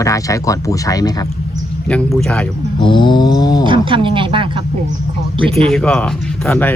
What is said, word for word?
ดาใช้ก่อนปู่ใช้ไหมครับยังบูชาอยู่โอ้ทำทำยังไงบ้างครับปู่ขอวิธีก็ถ้าได้